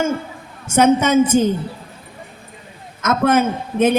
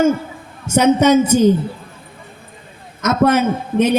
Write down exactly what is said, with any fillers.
संतांची आपण गेल्या